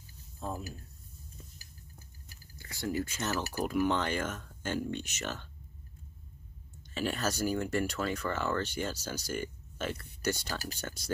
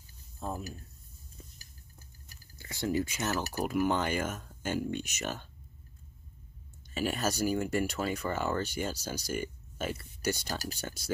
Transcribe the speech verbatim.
Um, there's a new channel called Maya and Misha. And it hasn't even been twenty-four hours yet since it, like, this time since they